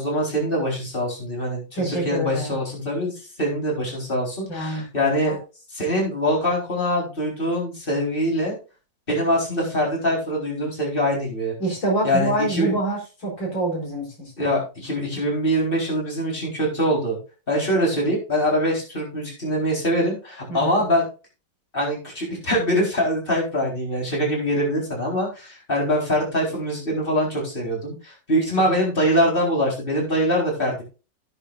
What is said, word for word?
O zaman senin de başın sağ olsun diyeyim. Hani tüm Teşekkür Türkiye'nin başı sağ ederim. olsun tabii. Senin de başın sağ olsun. Yani, sağ Yani olasın. senin Volkan Konak'a duyduğun sevgiyle benim aslında Ferdi Tayfur'a duyduğum sevgi aynı gibi. İşte bak bu Yani ay, iki bu bin bahar çok kötü oldu bizim için işte. Ya iki bin iki bin yirmi beş yılı bizim için kötü oldu. Ben şöyle söyleyeyim, ben arabesk Türk müzik dinlemeyi severim Hı hı. ama ben hani küçüklükten beri Ferdi Tayfur hayranıyım yani şaka gibi gelebilir sana ama hani ben Ferdi Tayfur müziklerini falan çok seviyordum. Büyük ihtimal benim dayılardan bulaştı. Benim dayılar da Ferdi